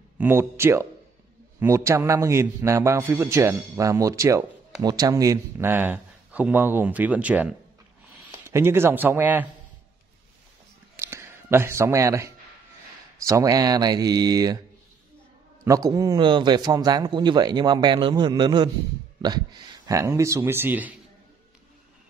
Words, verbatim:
một triệu một trăm năm mươi nghìn là bao phí vận chuyển và một triệu một trăm nghìn là không bao gồm phí vận chuyển. Thế những cái dòng sáu mươi A đây, sáu mươi A đây, sáu mươi A này thì nó cũng về form dáng nó cũng như vậy nhưng mà ampe lớn hơn lớn hơn. Đây, hãng Mitsubishi đây.